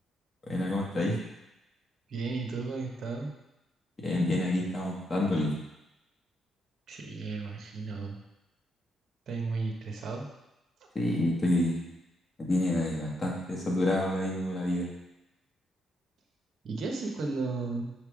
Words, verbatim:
Bueno, ¿cómo estáis? Bien, ¿y tú cómo has estado? Bien, bien, aquí estamos dándole. Sí, me imagino. ¿Estás muy estresado? Sí, estoy, me tiene bastante saturado ahí con la vida. ¿Y qué haces cuando,